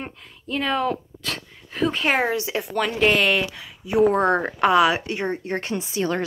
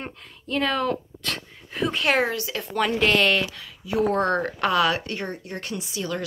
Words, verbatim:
you know, who cares if one day your uh, your your concealer's